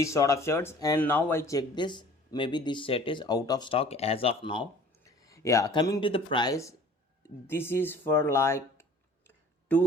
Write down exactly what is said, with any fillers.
these sort of shirts. And now I check this, maybe this set is out of stock as of now. Yeah, coming to the price, this is for like